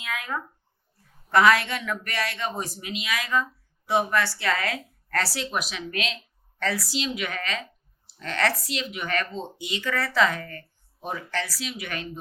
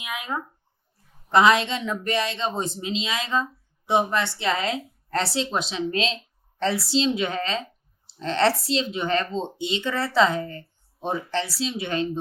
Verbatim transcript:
नहीं आएगा, कहाँ आएगा, नब्बे आएगा, वो इसमें नहीं आएगा। तो बस क्या है, ऐसे क्वेश्चन में एलसीएम जो है, एचसीएफ जो है वो एक रहता है और एलसीएम जो है इन